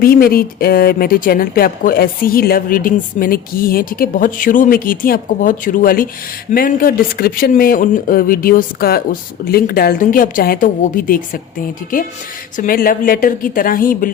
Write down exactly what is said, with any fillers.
भी मेरी आ, मेरे चैनल पे आपको ऐसी ही लव रीडिंग्स मैंने की हैं, ठीक है, बहुत शुरू में की थी, आपको बहुत शुरू वाली। मैं उनका डिस्क्रिप्शन में उन वीडियोस का उस लिंक डाल दूंगी, आप चाहें तो वो भी देख सकते हैं, ठीक है। सो मैं लव लेटर की तरह ही